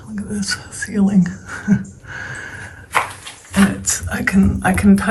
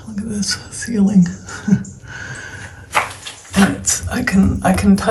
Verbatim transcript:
Look at this ceiling. And it's, I can, I can touch